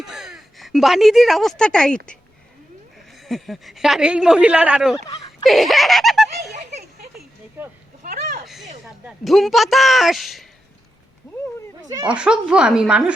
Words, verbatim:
বানিদির অবস্থা টাইট আর এই মহিলার আরো ধূমপাতাস অসভ্য আমি মানুষ